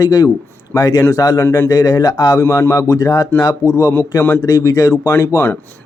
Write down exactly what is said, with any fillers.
થઈ ગયું। માહિતી અનુસાર લંડન જઈ રહેલા આ વિમાનમાં ગુજરાતના પૂર્વ મુખ્યમંત્રી વિજય રૂપાણી પણ